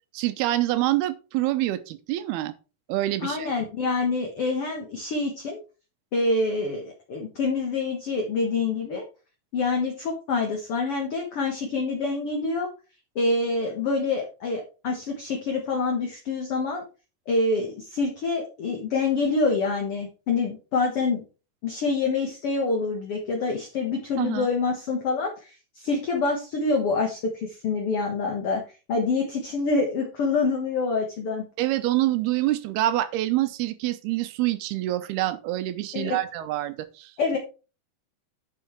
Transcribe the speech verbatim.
Sirke aynı zamanda probiyotik değil mi? Öyle bir şey. Aynen, yani, eee, hem şey için, eee, temizleyici dediğin gibi, yani, çok faydası var. Hem de kan şekerini dengeliyor. Eee, böyle, eee, açlık şekeri falan düştüğü zaman, eee, sirke, iii, dengeliyor yani. Hani, bazen bir şey yeme isteği olur direkt ya da, işte, bir Hı türlü hı. doymazsın falan. Sirke bastırıyor bu açlık hissini bir yandan da. Ya, diyet için de, ııı, kullanılıyor o açıdan. Evet, onu duymuştum. Galiba elma sirkeli su içiliyor filan, öyle bir şeyler Evet. de vardı. Evet.